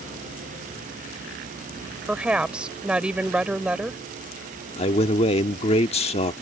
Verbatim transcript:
Perhaps not even read her letter? I went away in great shock